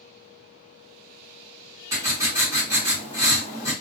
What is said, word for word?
(no speech)